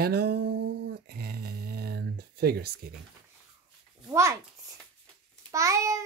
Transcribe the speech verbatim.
Piano and figure skating. Right. Bye.